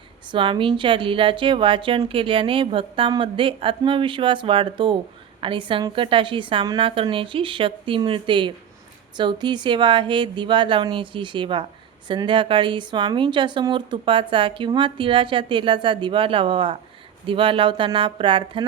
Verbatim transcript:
स्वामींच्या लीलाचे वाचन केल्याने भक्तांमध्ये आत्मविश्वास वाढतो आणि संकटाशी सामना करण्याची शक्ती मिळते. चौथी सेवा आहे दिवा लावण्याची सेवा. संध्याकाळी स्वामींच्या समोर तुपाचा किंवा तिळाच्या तेलाचा दिवा लावावा. दिवा लावताना प्रार्थना